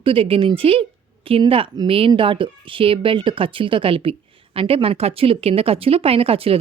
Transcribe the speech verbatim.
కుట్టు దగ్గర నుంచి కింద మెయిన్ డాట్ షేప్ బెల్ట్ ఖర్చులతో కలిపి, అంటే మన ఖర్చులు కింద ఖర్చులు పైన ఖర్చులు